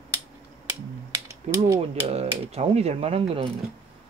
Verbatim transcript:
별로 이제 자원이 될 만한 거는